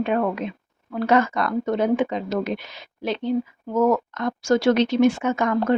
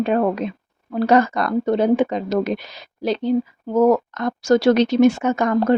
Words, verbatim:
रहोगे, उनका काम तुरंत कर दोगे। लेकिन वो आप सोचोगे कि मैं इसका काम कर